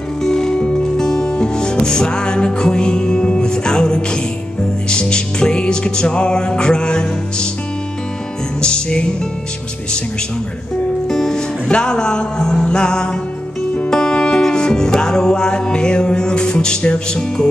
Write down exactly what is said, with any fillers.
Find a queen without a king. They say she plays guitar and cries and sings. She must be a singer-songwriter. La la la la. Ride a white mare in the footsteps of gold.